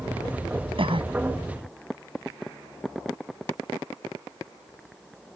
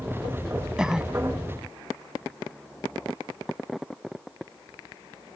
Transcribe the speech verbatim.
(no speech)